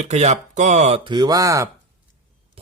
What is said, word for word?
ขยับก็ถือว่า